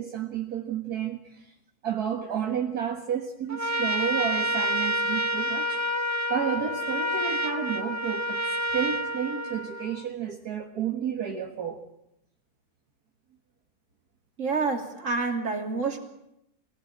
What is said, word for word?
Some people complain about online classes being slow or assignments being too much, while others don't even have a notebook but still cling to education as their only ray of hope. Yes, and the emotion.